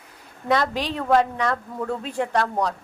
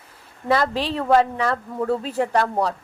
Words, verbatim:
ના બે યુવાનના ડૂબી જતા મોત.